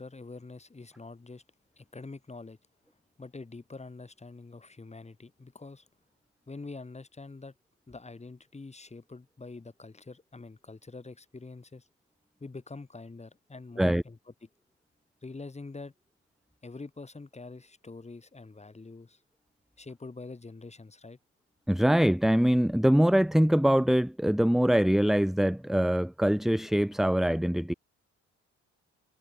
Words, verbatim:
Awareness is not just academic knowledge but a deeper understanding of humanity, because when we understand that the identity is shaped by the culture, I mean cultural experiences, we become kinder and more Right. empathic, realizing that every person carries stories and values shaped by the generations, right? Right. I mean, the more I think about it, uh, the more I realize that uh, culture shapes our identity